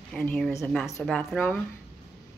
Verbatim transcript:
And here is a master bathroom.